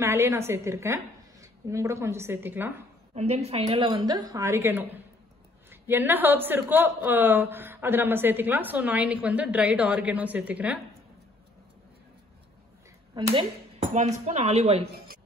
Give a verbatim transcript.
மேலேயே நான் சேர்த்திருக்கேன். இன்னும் கூட கொஞ்சம் சேர்த்திக்கலாம். and then ஃபைனலா வந்து ஆரிகனோ. என்ன ஹெர்ப்ஸ் இருக்கோ அது நம்ம சேர்த்திக்கலாம். சோ நான் இன்னைக்கு வந்து dried oregano சேர்த்திக்கிறேன். and then one spoon olive oil.